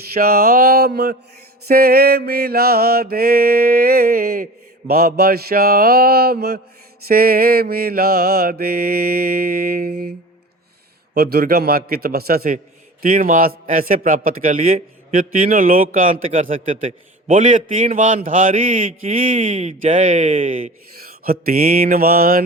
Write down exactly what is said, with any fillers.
शाम से मिला दे, बाबा शाम से मिला दे। और दुर्गा माँ की तपस्या से तीन मास ऐसे प्राप्त कर लिए जो तीनों लोक का अंत कर सकते थे। बोलिए तीन वान धारी की जय। तीन वान